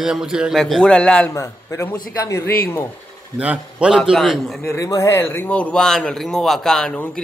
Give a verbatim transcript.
La música me cura el alma, pero es música a mi ritmo. ¿Ya? ¿Cuál bacano. Es tu ritmo? Mi ritmo es el ritmo urbano, el ritmo bacano. Un